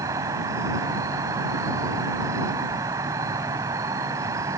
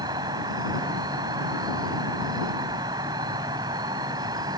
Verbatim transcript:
(no speech)